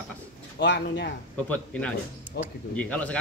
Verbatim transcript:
Oh anunya bobot finalnya. Oh gitu. Jadi kalau sekarang